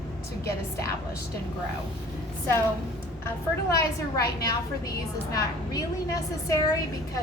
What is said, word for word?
to get established and grow. So uh, fertilizer right now for these is not really necessary because